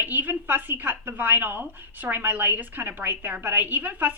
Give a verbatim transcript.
I even fussy cut the vinyl. Sorry, my light is kind of bright there, but I even fussy